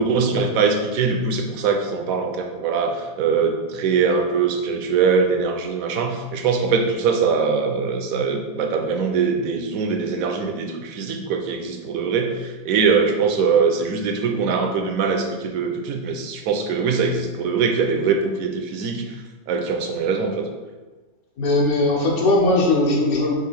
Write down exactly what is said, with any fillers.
En gros, s'ils n'arrivent pas à expliquer, du coup, c'est pour ça qu'ils en parlent en termes, voilà, heu, très un peu spirituels, d'énergie, machin et je pense qu'en fait, tout ça, ça ça bah, tu as vraiment des des ondes et des énergies, mais des trucs physiques, quoi, qui existent pour de vrai et heu, je pense, heu, c'est juste des trucs qu'on a un peu de mal à expliquer de tout de suite, mais c je pense que oui, ça existe pour de vrai, qu'il y a des vraies propriétés physiques, heu, qui en sont les raisons, en fait. Mais, mais en fait, tu vois, moi, je, je, je,